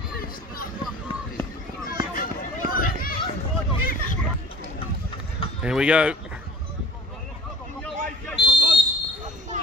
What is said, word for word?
Here we go.